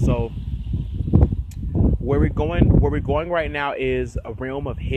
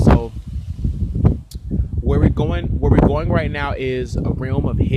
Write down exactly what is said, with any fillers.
So where we're going, where we're going right now is a realm of hidden